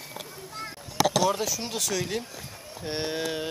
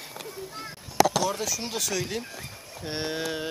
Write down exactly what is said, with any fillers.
Bu arada şunu da söyleyeyim. Ee,